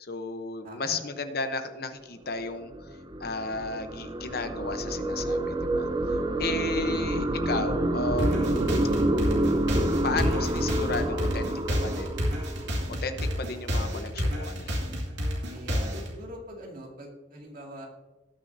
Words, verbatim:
So, mas Tama. maganda na nakikita yung, ah, gi ginagawa sa sinasabi, 'di ba? Eh, ikaw, um, paano mo sinisiguradong authentic ka pa din? Authentic pa din yung mga koneksyon mo online? Ayan, siguro 'pag ano, 'pag halimbawa